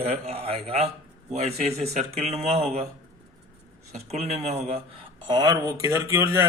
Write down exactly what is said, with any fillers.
आएगा वो ऐसे ऐसे सर्किल नुमा होगा, सर्कुल नुमा होगा, और वो किधर की ओर जाएगा?